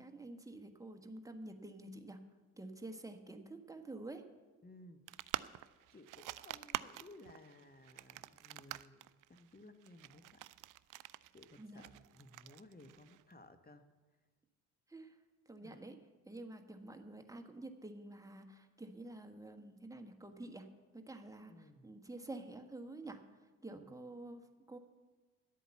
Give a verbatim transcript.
các anh chị thầy cô ở trung tâm nhiệt tình nhà chị nhỉ, kiểu chia sẻ kiến thức các thứ ấy. Ừ. Chị cũng không nghĩ là chăm chú lắng nghe nữa phải. Chị cũng sợ bố rì con thợ cơ. Công nhận đấy. Thế nhưng mà kiểu mọi người ai cũng nhiệt tình và kiểu như là thế nào nhỉ, cầu thị à, với cả là ừ. chia sẻ các thứ ấy nhỉ. Kiểu cô cô